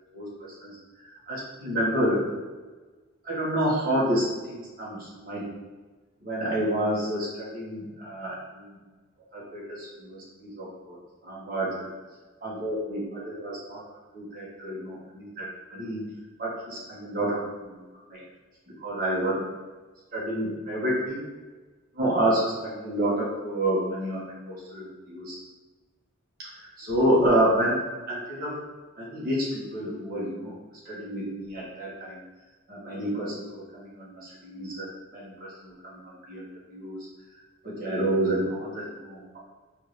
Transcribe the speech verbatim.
those persons. I still remember, I don't know how these things comes to mind. When I was uh, studying uh, in one of the greatest universities of uh, Islamabad, although my father was not up to that, uh, you know, earning that money, but he spent a lot of money on my education because I was studying privately. No, also spending a lot of uh, money on my hostel dues. So uh, when until of many rich people who were you know studying with me at that time, uh, many persons were coming on Mercedes, and many persons were coming on B M Ws, Pajeros, and all the you know